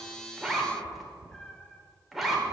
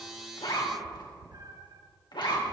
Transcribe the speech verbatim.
(no speech)